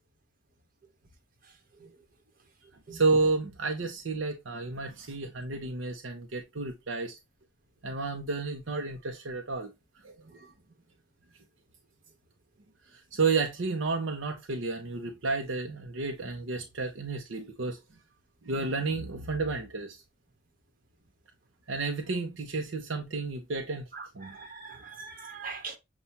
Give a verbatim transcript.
So I just see like uh, you might see one hundred emails and get two replies, and one of them is not interested at all. So it's actually normal, not failure, and you reply the rate and get stuck initially because you are learning fundamentals, and everything teaches you something you pay attention.